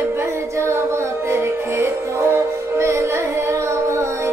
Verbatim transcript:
बह जावा तेरे खेतों में लहरावा